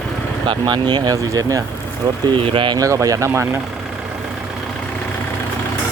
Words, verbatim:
ตัดมันนี้ แอล สี่สิบเจ็ด เนี่ยรถที่แรงแล้วก็ประหยัดน้ำมันนะ